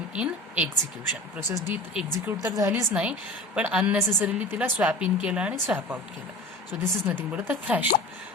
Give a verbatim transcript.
इन execution. Process D execute तर झालीच नाही, पण अननेसेसरीली तिला स्वॅप इन केलं आणि स्वॅप आउट केलं. So this is nothing but the थ्रॅशिंग.